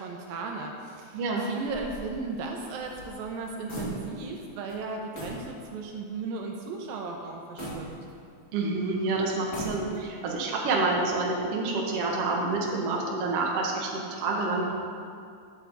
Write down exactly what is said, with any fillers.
Spontane. Ja. Viele empfinden das als besonders intensiv, weil ja die Grenze zwischen Bühne und Zuschauerraum verschwimmt. Mhm, ja, das macht Sinn. Also, ich habe ja mal bei so einem Intro-Theaterabend mitgemacht und danach war ich echt noch tagelang